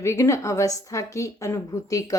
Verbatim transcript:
विघ्न अवस्था की अनुभूति कर